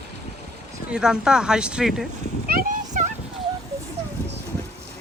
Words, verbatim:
ఇదంతా high street.